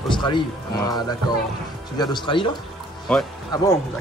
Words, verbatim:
Australie. Ouais. Ah d'accord. Tu viens d'Australie là? Ouais. Ah bon?